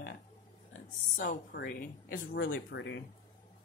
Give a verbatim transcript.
It's so pretty. It's really pretty.